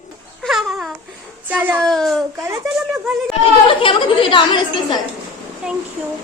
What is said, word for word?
চলো চলো চলো আমরা ঘরে যাই। আমাকে দিদি, এটা আমার স্পেশাল। Thank you.